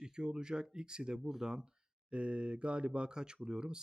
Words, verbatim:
iki olacak. X'i de buradan e, galiba kaç buluyorum?